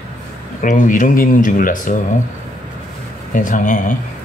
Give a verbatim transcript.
그리고 이런 게 있는 줄 몰랐어 세상에.